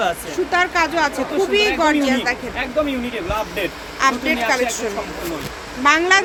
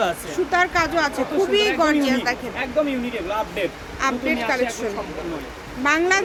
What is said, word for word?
সুতার কাজও আছে, খুবই গর্জিয়াস দেখেন, একদম ইউনিক এগুলো আপডেট আপডেট কালেকশন বাংলা